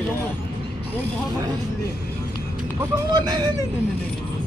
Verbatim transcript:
नहीं नहीं नहीं नहीं